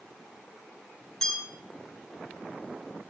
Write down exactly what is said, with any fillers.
(no speech)